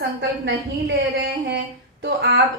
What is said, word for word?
संकल्प नहीं ले रहे हैं तो आप